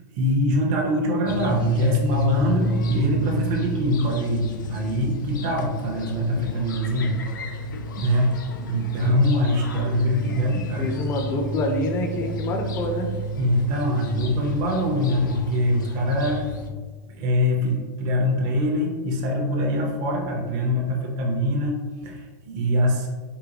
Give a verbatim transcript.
e juntar o útil ao agradável. O Jesse malandro e ele professor de química, olha aí. Aí, que tal? Fazendo metafetamizinha, né? Então, a história fez uma dupla ali, né? Que, que marcou, né? Então, a dupla do barulho, né? Porque os caras é, criaram um trailer e saíram por aí afora, cara, criando metafetamina e as